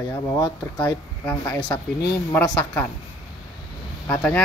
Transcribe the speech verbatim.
ya bahwa terkait rangka E S A P ini meresahkan. Katanya